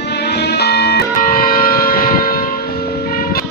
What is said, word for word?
(no speech)